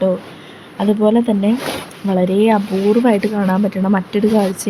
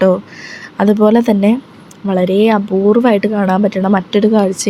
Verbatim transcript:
കേട്ടോ. അതുപോലെ തന്നെ വളരെ അപൂർവമായിട്ട് കാണാൻ പറ്റുന്ന മറ്റൊരു കാഴ്ച